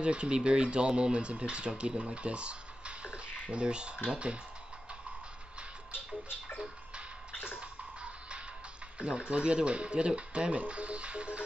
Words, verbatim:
There can be very dull moments in Pixel Junk even like this, when there's nothing. No, go the other way. The other, damn it.